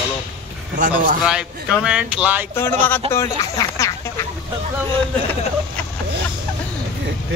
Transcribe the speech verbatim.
follow, subscribe, comment, like.